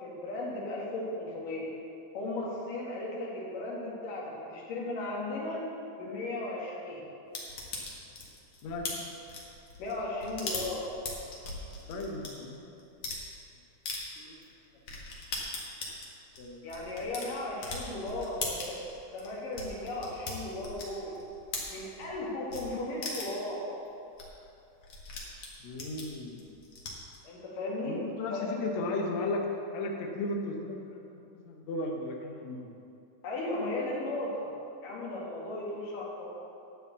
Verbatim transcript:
البراند ب ألف وخمسمية. هم الصين قالت لك البراند بتاعتك تشتري من عندنا ب مية وعشرين. بس مية وعشرين دولار. طيب يعني هي مية وعشرين دولار. ده فاكر ان مية وعشرين دولار دول من ألف وخمسمية دولار. انت فاهمني؟ نفس فكره الرايز، قال لك قال لك تكلفه دولار ولا كام؟ ايوه، ما هي دي النقطه يا عم، ده الموضوع يطول شرحه.